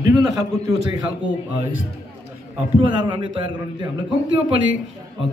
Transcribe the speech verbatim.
विभिन्न खालको त्यो चाहिँ खालको पूर्वाधारहरू हामीले तयार गर्न निम्ति हामीलाई कम्तीमा पनि